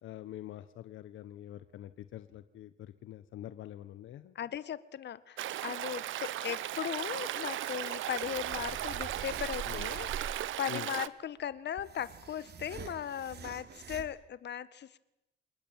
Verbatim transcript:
ఆహ్, మీ మాస్టర్ గారు గాని, ఎవరికైనా టీచర్స్‌లకి దొరికిన సందర్భాలేమన్నా ఉన్నాయా? అదే చెప్తున్నా. అది ఎప్పు ఎప్పుడూ నాకు ఈ పదిహేడు మార్కులు బిట్ పేపర్ అయితే పది హ్మ్. మార్కుల కన్నా తక్కువొస్తే మా మ్యాథ్స్ ట మ్యాథ్స్